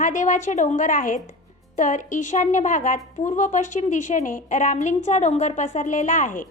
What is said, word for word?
महादेवाचे डोंगर आहेत, तर ईशान्य भागात पूर्व पश्चिम दिशेने रामलिंगचा डोंगर पसरलेला आहे।